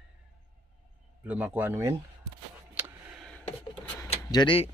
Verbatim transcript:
belum aku anuin. Jadi